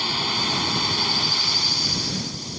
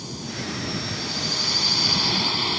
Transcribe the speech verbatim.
(no speech)